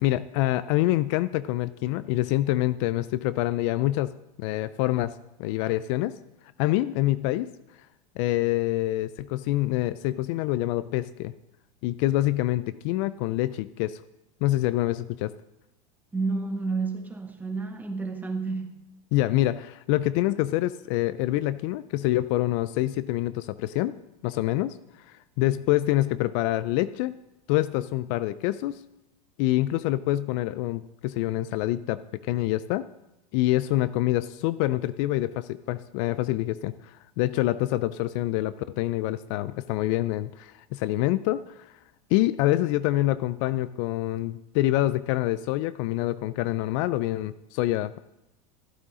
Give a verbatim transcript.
Mira, a, a mí me encanta comer quinoa y recientemente me estoy preparando ya muchas eh, formas y variaciones. A mí, en mi país, eh, se cocina, eh, se cocina algo llamado pesque y que es básicamente quinoa con leche y queso. No sé si alguna vez escuchaste. No, no lo había escuchado. Suena interesante. Ya, mira, lo que tienes que hacer es eh, hervir la quinoa, qué sé yo, por unos seis siete minutos a presión, más o menos. Después tienes que preparar leche, tuestas un par de quesos e incluso le puedes poner, un, qué sé yo, una ensaladita pequeña y ya está. Y es una comida súper nutritiva y de fácil, fácil, eh, fácil digestión. De hecho, la tasa de absorción de la proteína igual está, está muy bien en ese alimento. Y a veces yo también lo acompaño con derivados de carne de soya combinado con carne normal o bien soya